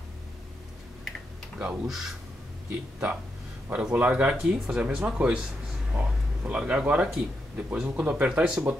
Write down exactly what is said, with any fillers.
Gaúcho. Aqui, tá. Agora eu vou largar aqui, fazer a mesma coisa. Ó, vou largar agora aqui. Depois, eu, quando eu apertar esse botão